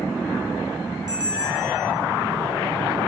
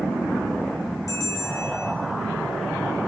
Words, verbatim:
(no speech)